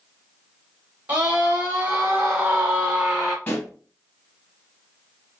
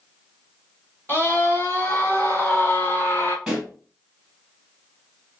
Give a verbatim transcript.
(no speech)